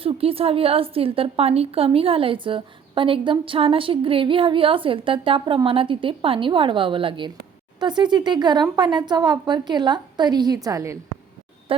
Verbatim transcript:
सुकीच हवी असतील तर पाणी कमी घालायचं, पण एकदम छान अशी ग्रेव्ही हवी असेल तर त्या प्रमाणात इथे पाणी वाढवावं लागेल. तसेच इथे गरम पाण्याचा वापर केला तरीही चालेल. तर